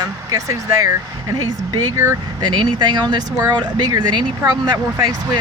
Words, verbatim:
Guess who's there? And he's bigger than anything on this world, bigger than any problem that we're faced with.